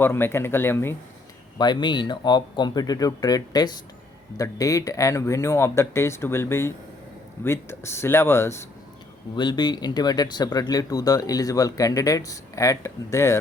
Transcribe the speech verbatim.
for Mechanical M E by means of competitive trade test. The date and venue of the test will be with syllabus will be intimated separately to the eligible candidates at their